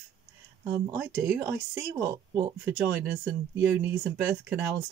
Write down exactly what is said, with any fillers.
Um, I do. I see what, what vaginas and yonis and birth canals